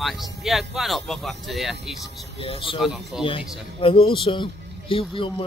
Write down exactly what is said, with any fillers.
Right, yeah, why not? Rock up to, yeah, he's yeah, so, on form, yeah. So. And also, he'll be on my